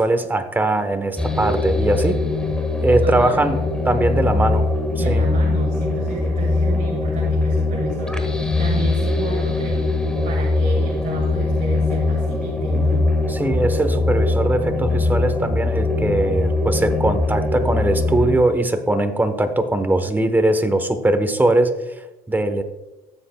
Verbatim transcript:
acá en esta parte y así eh, trabajan también de la mano, sí. Sí, es el supervisor de efectos visuales también el que pues, se contacta con el estudio y se pone en contacto con los líderes y los supervisores del